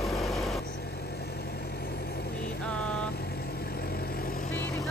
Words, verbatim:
We are